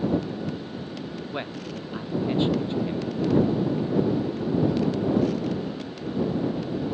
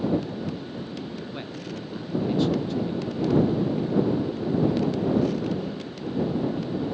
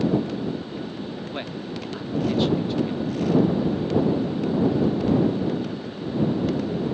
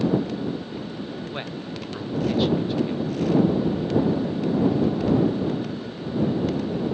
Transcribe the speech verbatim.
Well, I'm actually joking.